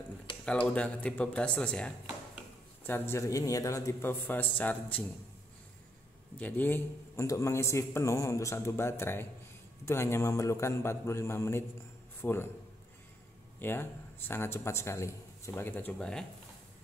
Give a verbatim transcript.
kalau udah tipe brushless ya. Charger ini adalah tipe fast charging. Jadi untuk mengisi penuh untuk satu baterai itu hanya memerlukan empat puluh lima menit full. Ya, sangat cepat sekali. Coba kita coba ya.